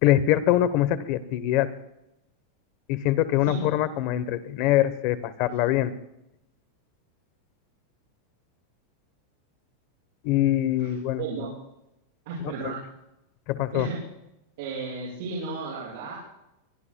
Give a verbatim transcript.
que le despierta a uno como esa creatividad. Y siento que es una Mm. forma como de entretenerse, de pasarla bien. Y bueno, Eso. Ay, ¿qué perdón. pasó? Eh, sí, no, la verdad.